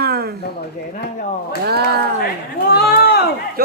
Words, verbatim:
Wow.